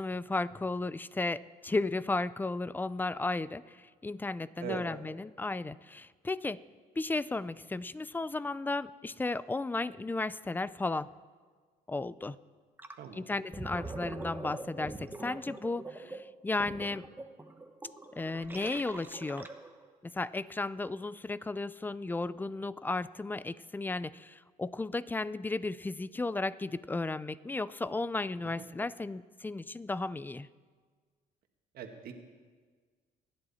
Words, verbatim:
Eee, farkı olur, işte, çeviri farkı olur, onlar ayrı. İnternetten Evet. öğrenmenin ayrı. Peki, bir şey sormak istiyorum. Şimdi son zamanda, işte, online üniversiteler falan oldu. Tamam. İnternetin artılarından bahsedersek sence bu, yani, eee, neye yol açıyor? Mesela ekranda uzun süre kalıyorsun, yorgunluk artı mı eksi mi? Yani okulda kendi birebir fiziki olarak gidip öğrenmek mi yoksa online üniversiteler senin senin için daha mı iyi? Ya, de